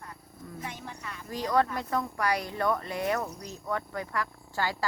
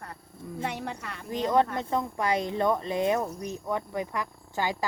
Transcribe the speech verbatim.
ในมะขามวีออสไม่ต้องไปเลาะแล้ววีออสไปพักสายตา